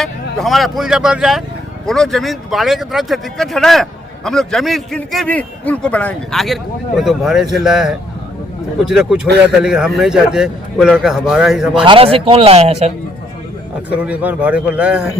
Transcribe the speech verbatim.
तो हमारा पुल जब बन जाए, पुलों जमीन वाले की तरफ से दिक्कत है ना, हम लोग जमीन किन के भी पुल को बनाएंगे। आगे वो तो भाड़े से लाया है, कुछ ना कुछ हो जाता है, लेकिन हम नहीं चाहते वो लड़का हमारा ही समाज। भाड़ा से कौन लाया है सर? अख्तरुल ईमान भाड़े पर लाया है।